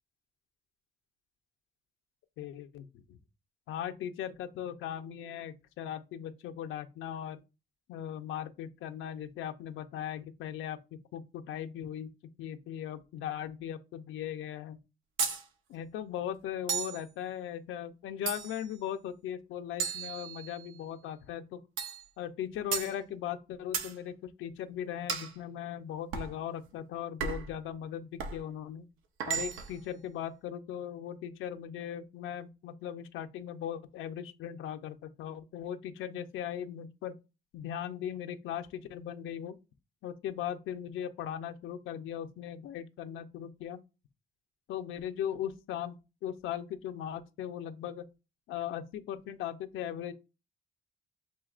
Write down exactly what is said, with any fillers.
ठीक। हाँ, टीचर का तो काम ही है शरारती बच्चों को डांटना और अ, मारपीट करना। जैसे आपने बताया कि पहले आपकी खूब कुटाई भी हुई चुकी थी, अब डांट भी आपको दिए गया है। ये तो बहुत वो रहता है ऐसा। एंजॉयमेंट भी बहुत होती है स्कूल लाइफ में और मजा भी बहुत आता है। तो टीचर वगैरह की बात करूँ तो मेरे कुछ टीचर भी रहे हैं जिसमें मैं बहुत लगाव रखता था और बहुत ज़्यादा मदद भी की उन्होंने। और एक टीचर की बात करूँ तो वो टीचर मुझे, मैं मतलब स्टार्टिंग में बहुत एवरेज स्टूडेंट रहा करता था, तो वो टीचर जैसे आई मुझ पर ध्यान दी, मेरे क्लास टीचर बन गई वो। उसके बाद फिर मुझे पढ़ाना शुरू कर दिया, उसने गाइड करना शुरू किया। तो मेरे जो उस साल उस साल के जो मार्क्स थे वो लगभग अस्सी परसेंट आते थे एवरेज।